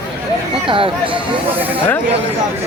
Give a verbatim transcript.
হ্যাঁ